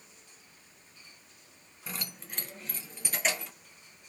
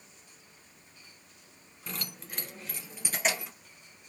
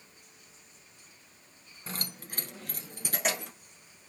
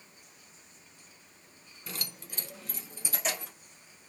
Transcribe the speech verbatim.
(no speech)